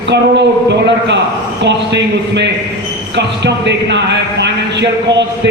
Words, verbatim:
करोड़ों डॉलर का कॉस्टिंग, उसमें कस्टम देखना है, फाइनेंशियल कॉस्ट